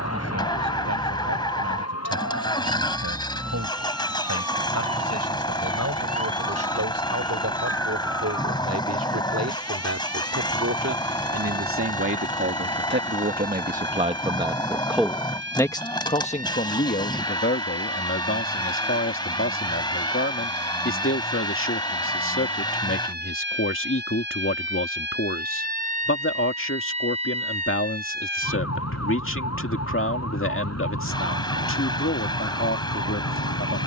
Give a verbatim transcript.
Anything that was rainfall and you could tell the mud placed at positions that the amount of water which flows out of the hot water pool may be replaced from that for tap water, and in the same way the cold water tap water may be supplied from that for cold. Next, crossing from Leo into Virgo and advancing as far as the bosom of Virgamen, he still further shortens his circuit, making his course equal to what it was in Taurus. Above the Archer, Scorpion and Balance is the Serpent, reaching to the crown with the end of its snout, too broad by half the width of a